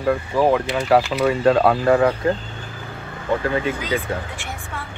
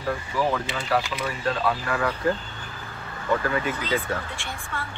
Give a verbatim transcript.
Pro original transponder in the under automatic detector